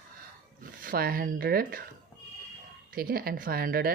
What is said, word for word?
five hundred, ठीक है, and five hundred